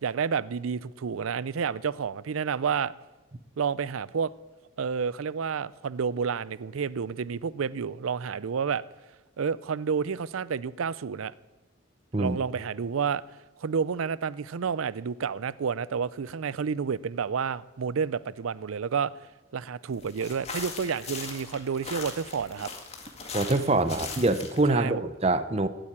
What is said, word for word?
อยากได้แบบดีๆถูกๆนะอันนี้ถ้าอยากเป็นเจ้าของอะพี่แนะนำว่าลองไปหาพวกเออเขาเรียกว่าคอนโดโบราณในกรุงเทพดูมันจะมีพวกเว็บอยู่ลองหาดูว่าแบบเออคอนโดที่เขาสร้างแต่ยุคเก้าสิบนะอืมลองลองไปหาดูว่าคอนโดพวกนั้นนะตามจริงข้างนอกมันอาจจะดูเก่าน่ากลัวนะแต่ว่าคือข้างในเขารีโนเวทเป็นแบบว่าโมเดิร์นแบบปัจจุบันหมดเลยแล้วก็ราคาถูกกว่าเยอะด้วยถ้ายกตัวอย่างคือมันมีคอนโดที่ชื่อวอเตอร์ฟอร์ดนะครับวอเตอร์ฟอร์ดเหรอครับเดี๋ยวสักครู่นะคใช่ รับเดี๋ยวผมจะโน้ต